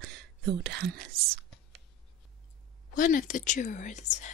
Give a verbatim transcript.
thought Alice. One of the jurors